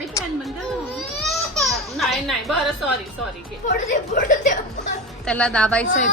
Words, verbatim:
नाही नाही बरं सॉरी सॉरी त्याला दाबायचं